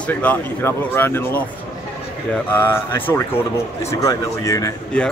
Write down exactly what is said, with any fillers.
Stick that, you can have a look around in the loft. Yeah. Uh, and it's all recordable. It's a great little unit. Yeah.